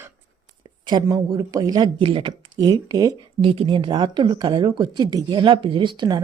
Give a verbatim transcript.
చర్మం ఊడిపోయేలా గిల్లటం. ఏంటే నీకు నేను రాత్రులు కలలోకి వచ్చి దెయ్యంలా బెదిరిస్తున్నాను